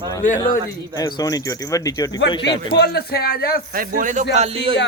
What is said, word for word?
ਵੇਖ ਲਓ ਜੀ ਇਹ ਸੋਹਣੀ ਝੋਟੀ ਵੱਡੀ ਝੋਟੀ ਕੋਈ ਵੱਡੀ ਫੁੱਲ ਸਾਈਜ਼ ਆ ਬੋਲੇ ਤੋਂ ਖਾਲੀ ਹੋਈ